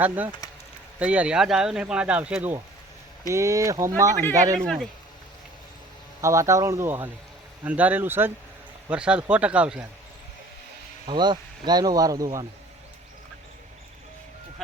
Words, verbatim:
આજનો તૈયારી આજ આવ્યો નહીં પણ આજ આવશે જુઓ એ હોમમાં અંધારેલું આ વાતાવરણ જુઓ ખાલી અંધારેલું સજ વરસાદ સો ટકા આવશે. હવે ગાયનો વારો દોવાનો.